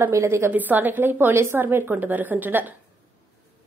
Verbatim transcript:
மேலதிக விசாரணைகளை போலீசார் மேற்கொண்டு வருகின்றனர்.